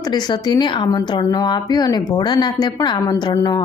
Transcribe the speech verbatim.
ત્રિસતીને આમંત્રણ ન આપ્યું અને ભોળાનાથને પણ આમંત્રણ ન